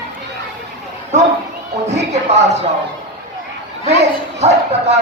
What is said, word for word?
तुम उन्हीं के पास जाओ, वे हर प्रकार